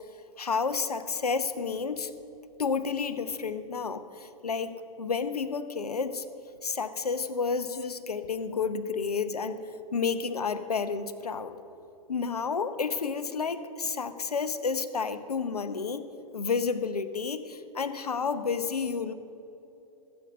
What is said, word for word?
How success means totally different now. Like when we were kids, success was just getting good grades and making our parents proud. Now it feels like success is tied to money, visibility, and how busy you'll